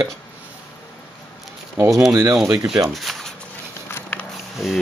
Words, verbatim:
Heureusement on est là, on récupère. Et